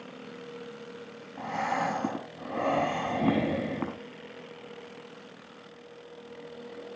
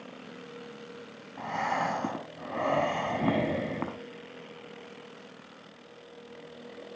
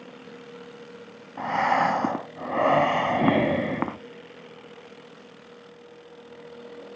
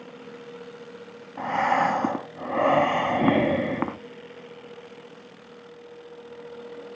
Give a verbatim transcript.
(no speech)